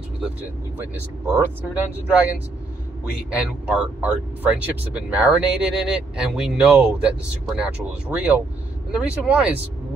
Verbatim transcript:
We lived in, we witnessed birth through Dungeons and Dragons. We and our our friendships have been marinated in it, and we know that the supernatural is real. And the reason why is